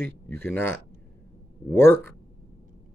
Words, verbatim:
You cannot work